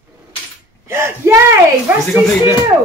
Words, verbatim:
Yay! Rusty's two!